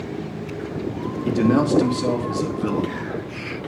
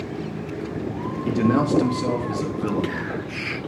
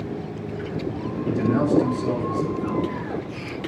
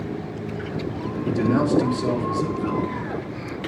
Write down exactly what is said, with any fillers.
He denounced himself as a villain.